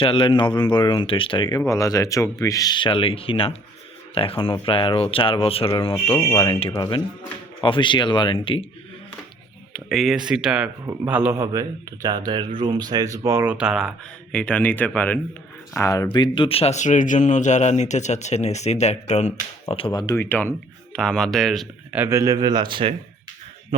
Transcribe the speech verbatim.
সালের নভেম্বরের উনত্রিশ তারিখে, বলা যায় চব্বিশ সালে কিনা, তো এখনও প্রায় আরও চার বছরের মতো ওয়ারেন্টি পাবেন, অফিসিয়াল ওয়ারেন্টি। তো এই এসিটা ভালো হবে, তো যাদের রুম সাইজ বড় তারা এটা নিতে পারেন। আর বিদ্যুৎ সাশ্রয়ের জন্য যারা নিতে চাচ্ছেন এসি দেড় টন অথবা দুই টন, তো আমাদের অ্যাভেলেবেল আছে